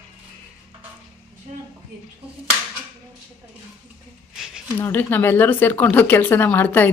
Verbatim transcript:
ನೋಡ್ರಿ ನಾವೆಲ್ಲರೂ ಸೇರ್ಕೊಂಡು ಕೆಲಸನ ಮಾಡ್ತಾ ಇದ್ದೀವಿ.